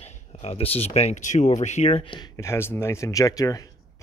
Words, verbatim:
Uh, this is bank two over here. It has the ninth injector